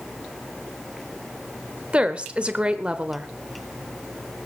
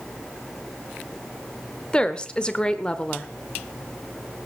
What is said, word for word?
Thirst is a great leveler.